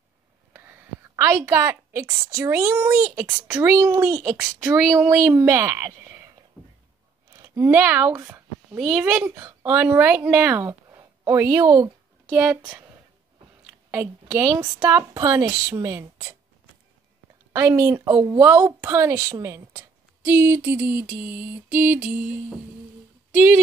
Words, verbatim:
I got extremely, extremely, extremely mad. Now, leave it on right now, or you will get a GameStop punishment. I mean, a woe punishment. Dee dee dee dee dee dee dee.